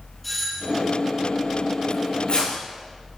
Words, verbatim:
(no speech)